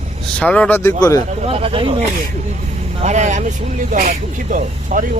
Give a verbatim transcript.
সাড়ে নটার দিক করে। আমি শুনলি তো, দুঃখিত, সরি।